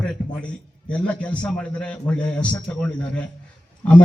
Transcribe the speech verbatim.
Operate ಮಾಡಿ ಎಲ್ಲ ಕೆಲಸ ಮಾಡಿದರೆ ಒಳ್ಳೆಯ ಹೆಸರು ತಗೊಂಡಿದ್ದಾರೆ.